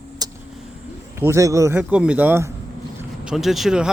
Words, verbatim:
도색을 할 겁니다. 전체 칠을